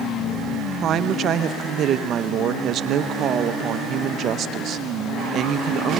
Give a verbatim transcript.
The crime which I have committed, my lord, has no call upon human justice, and you can only